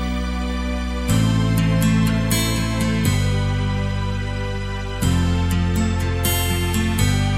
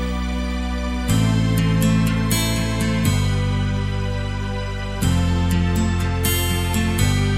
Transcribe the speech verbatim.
(no speech)